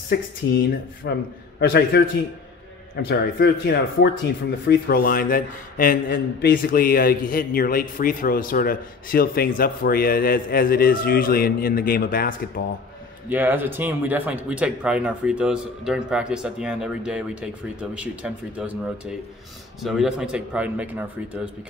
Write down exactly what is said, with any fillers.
sixteen from, or sorry, thirteen. I'm sorry, thirteen out of fourteen from the free throw line. That and and basically uh, hitting your late free throws sort of sealed things up for you, as as it is usually in, in the game of basketball. Yeah, as a team, we definitely we take pride in our free throws. During practice, at the end, every day we take free throws. We shoot ten free throws and rotate. So we definitely take pride in making our free throws because